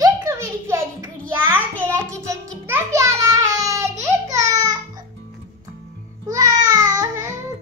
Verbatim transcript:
देखो मेरी प्यारी गुड़िया, मेरा किचन कितना प्यारा है।